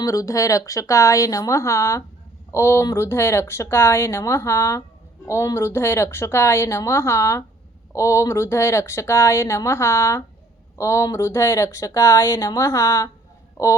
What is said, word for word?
ओम हृदयरक्षकाय नमः। ओम हृदयरक्षकाय नमः। ओम हृदयरक्षकाय नमः। ओम हृदयरक्षकाय नमः। ओम हृदयरक्षकाय नमः।